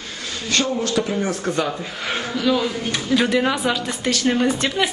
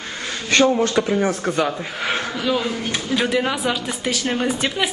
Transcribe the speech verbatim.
Що ви можете про нього сказати? Ну, людина з артистичними здібностями.